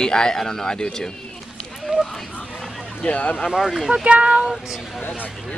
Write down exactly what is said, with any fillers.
I, I don't know, I do it too. Yeah, I'm, I'm already in. Look out!